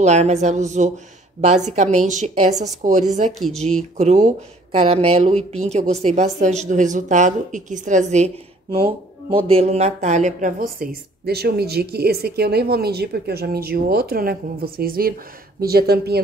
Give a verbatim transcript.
mas ela usou basicamente essas cores aqui, de cru, caramelo e pink. Eu gostei bastante do resultado e quis trazer no modelo Natália pra vocês. Deixa eu medir aqui. Esse aqui eu nem vou medir, porque eu já medi o outro, né? Como vocês viram. Medi a tampinha